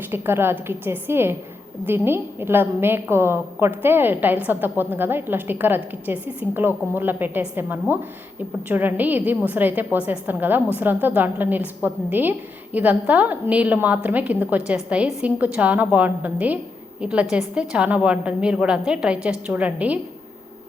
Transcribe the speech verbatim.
Sticker అతికిచ్చేసి దీన్ని ఇట్లా make కొడితే టైల్స్ అంతా పోతుంది కదా, ఇట్లా స్టిక్కర్ అతికిచ్చేసి సింక్లో ఒక మూల పెట్టేస్తే మనము ఇప్పుడు చూడండి ఇది ముసురు అయితే పోసేస్తాను కదా, ముసురు అంతా దాంట్లో నిలిచిపోతుంది. ఇదంతా నీళ్ళు మాత్రమే కిందకు వచ్చేస్తాయి. సింక్ చాలా బాగుంటుంది, ఇట్లా చేస్తే చాలా బాగుంటుంది. మీరు కూడా అంతే ట్రై చేసి చూడండి.